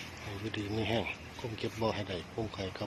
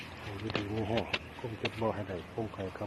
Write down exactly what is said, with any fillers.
ให้ดีไม่แห้งคุ้มเก็บบ่อให้ได้คุ้มไข่ครับ